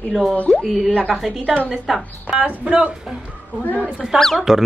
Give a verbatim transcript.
¿Y, los, y la cajetita dónde está? Bro, ¿cómo se llama? ¿Estos tacos?